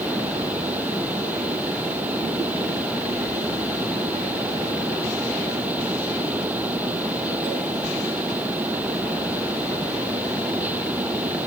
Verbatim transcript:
(no speech)